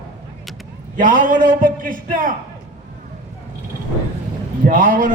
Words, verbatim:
ಯಾವನ ಒಬ್ಬ ಕೃಷ್ಣ, ಯಾವನ